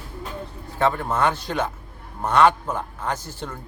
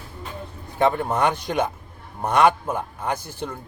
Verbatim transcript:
కాబట్టి మహర్షుల మహాత్ముల ఆశీస్సులు